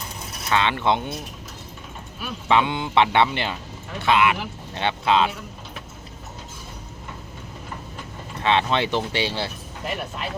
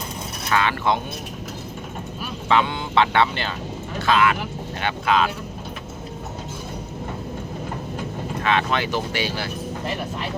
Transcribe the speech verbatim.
ฐานของปั๊มปั่นดำเนี่ยขาดนะครับขาดขาดห้อยตรงเตงเลย